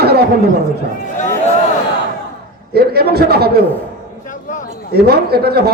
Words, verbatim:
আর অখণ্ড পারবে এবং সেটা হবেও এবং এটা যে